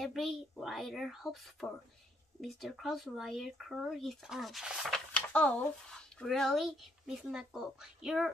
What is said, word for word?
Every rider hopes for. Mister Crosswire curled his arm. Oh, really, Miss Mako? You're